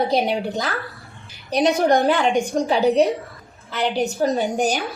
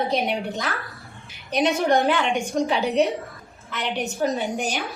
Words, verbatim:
Okay, எண்ணெய் விட்டுக்கலாம். எண்ணெய் சூடாமே அரை டீஸ்பூன் கடுகு, அரை டீஸ்பூன் வெந்தயம்,